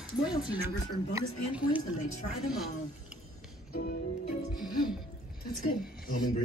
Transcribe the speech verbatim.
Loyalty members earn bonus pan points when they try them all. Wow, that's good.